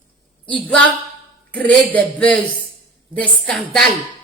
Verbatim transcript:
Il doit créer des buzz, des scandales.